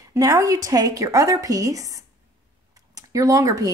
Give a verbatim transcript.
Now you take your other piece, your longer piece,